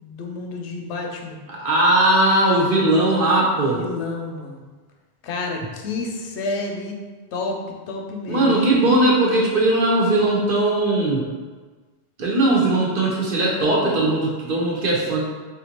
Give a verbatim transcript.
do mundo de Batman. Ah, o vilão lá, pô. O vilão, mano. Cara, que série top, top mesmo. Mano, que bom, né? Porque, tipo, ele não é um vilão tão... Ele não é um vilão tão, tipo, se ele é top, todo mundo, todo mundo que é fã.